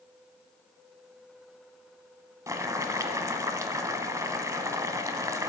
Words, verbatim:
(no speech)